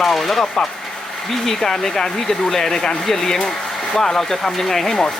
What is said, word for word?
เราแล้วก็ปรับวิธีการในการที่จะดูแลในการที่จะเลี้ยงว่าเราจะทำยังไงให้เหมาะสม